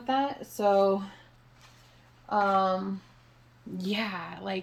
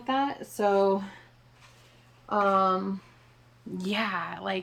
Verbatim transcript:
that. So, um, yeah, like